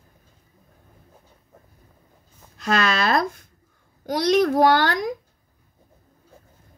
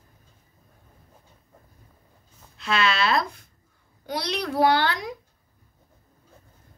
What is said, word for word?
have only one